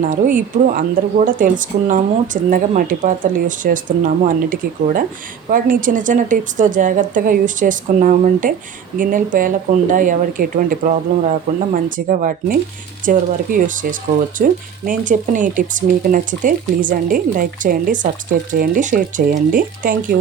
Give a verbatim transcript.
ఉన్నారు. ఇప్పుడు అందరూ కూడా తెలుసుకున్నాము, చిన్నగా మట్టి పాత్రలు యూస్ చేస్తున్నాము అన్నిటికీ కూడా. వాటిని చిన్న చిన్న టిప్స్తో జాగ్రత్తగా యూస్ చేసుకున్నామంటే గిన్నెలు పేలకుండా, ఎవరికి ఎటువంటి ప్రాబ్లం రాకుండా మంచిగా వాటిని చివరి వరకు యూస్ చేసుకోవచ్చు. నేను చెప్పిన ఈ టిప్స్ మీకు నచ్చితే ప్లీజ్ అండి లైక్ చేయండి, సబ్స్క్రైబ్ చేయండి, షేర్ చేయండి. Thank you.